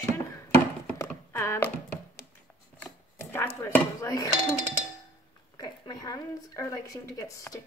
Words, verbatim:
section. Um, that's what it smells like. Okay, my hands are like seem to get sticky.